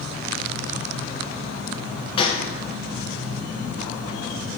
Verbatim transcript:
(no speech)